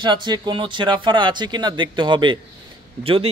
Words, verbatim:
আছে কোনো ছেঁড়া ফাড়া আছে কিনা দেখতে হবে। যদি